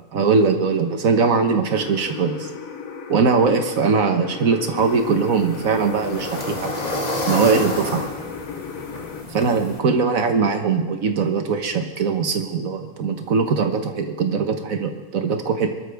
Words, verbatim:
هقول لك هقول لك بس انا الجامعه عندي ما فيهاش غش خالص. وانا واقف، انا شله صحابي كلهم فعلا بقى مش دحيحه، من اوائل الدفعه. فانا كل ما انا قاعد معاهم واجيب درجات وحشه كده ببص لهم اللي هو طب ما انتوا كلكم درجاتكم حلوه، درجاتكم حلوه، درجاتكم حلوه.